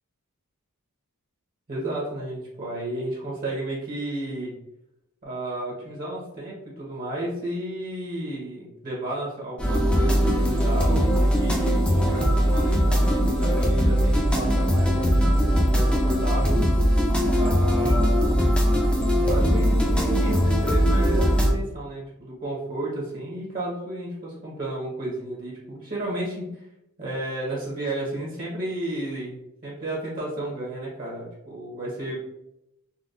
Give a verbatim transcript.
Exato, né? Tipo, aí a gente consegue meio que ah, otimizar nosso tempo e tudo mais e levar nossa- algumas coisas que legal e colocar em funcionamento da vida, assim, de forma mais confortável. Ah, eu acho que a gente tem que ter mais essa atenção, né? Tipo, do conforto, assim, e caso a gente fosse comprando alguma coisinha ali, tipo, que geralmente é, nessas viagens assim, sempre, sempre a tentação ganha, né, cara? Tipo, vai ser